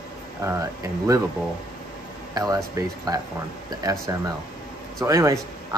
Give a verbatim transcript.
uh, and livable L S-based platform, the S M L. So anyways,